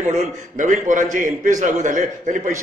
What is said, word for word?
म्हणून नवीन पोरांचे एनपीएस लागू झाले, त्यांनी पैसे